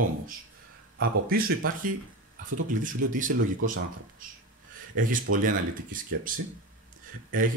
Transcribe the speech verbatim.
Όμως, από πίσω υπάρχει αυτό το κλειδί, σου λέει ότι είσαι λογικός άνθρωπος. Έχεις πολύ αναλυτική σκέψη, έχεις